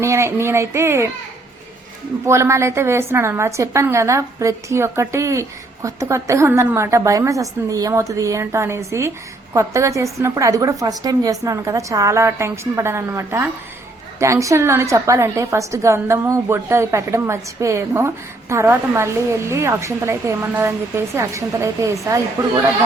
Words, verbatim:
నేనే నేనైతే పూలమాల అయితే వేస్తున్నాను అనమాట. చెప్పాను కదా ప్రతి ఒక్కటి కొత్త కొత్తగా ఉందనమాట. భయం వస్తుంది ఏమవుతుంది ఏంటో అనేసి. కొత్తగా చేస్తున్నప్పుడు అది కూడా ఫస్ట్ టైం చేస్తున్నాను కదా, చాలా టెన్షన్ పడాను అనమాట. టెన్షన్లోనే చెప్పాలంటే ఫస్ట్ గంధము బొట్టు అది పెట్టడం మర్చిపోయాను. తర్వాత మళ్ళీ వెళ్ళి అక్షంతలు అయితే ఏమన్నారని చెప్పేసి అక్షంతలు అయితే వేసా. ఇప్పుడు కూడా